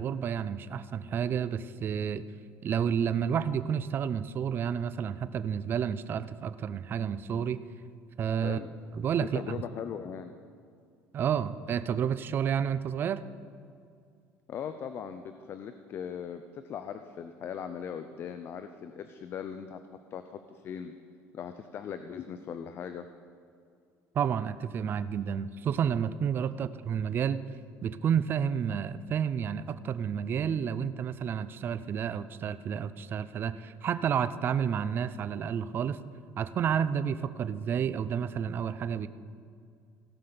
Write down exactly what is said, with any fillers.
الغربة يعني مش أحسن حاجة، بس لو لما الواحد يكون اشتغل من صغره، يعني مثلا حتى بالنسبة لي أنا اشتغلت في أكتر من حاجة من صغري، حلو. فبقول دي لك لأ. تجربة حلوة يعني. اه تجربة الشغل يعني وأنت صغير. اه طبعا بتخليك آه، بتطلع عارف الحياة العملية قدام، عارف القرش ده اللي انت هتحطه هتحطه فين، لو هتفتح لك بيزنس ولا حاجة. طبعا اتفق معاك جدا، خصوصا لما تكون جربت اكتر من مجال، بتكون فاهم فاهم يعني اكتر من مجال. لو انت مثلا هتشتغل في ده او تشتغل في ده او تشتغل في ده، حتى لو هتتعامل مع الناس على الاقل خالص، هتكون عارف ده بيفكر ازاي، او ده مثلا اول حاجة